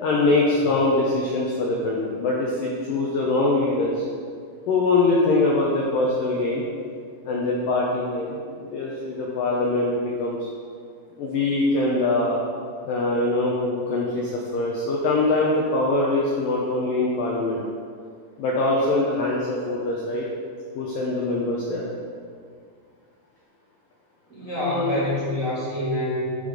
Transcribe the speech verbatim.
and make strong decisions for the country. But if they choose the wrong leaders who only think about their personal gain and their party gain, obviously the parliament becomes weak and uh, uh, you know country suffers. So sometimes the power is not only in parliament but also in the hands of voters, right? Who send the members there. Yeah, very true, Yasin. And